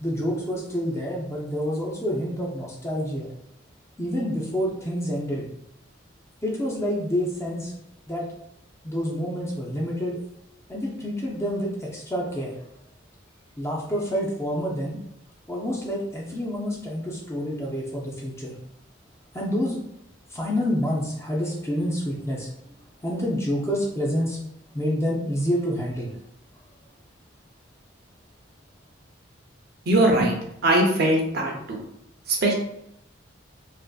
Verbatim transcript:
The jokes were still there, but there was also a hint of nostalgia, even before things ended. It was like they sensed that those moments were limited and they treated them with extra care. Laughter felt warmer then, almost like everyone was trying to store it away for the future. And those final months had a strange sweetness, and the Joker's presence made them easier to handle. You are right. I felt that too. Spe-